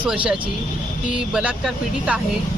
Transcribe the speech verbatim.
वर्षाची ती बलात्कार पीडित आहे.